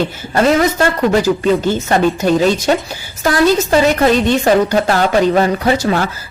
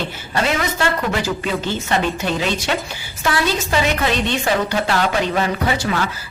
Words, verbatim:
આ વ્યવસ્થા ખૂબ જ ઉપયોગી સાબિત થઈ રહી છે. સ્થાનિક સ્તરે ખરીદી શરૂ થતા પરિવહન ખર્ચમાં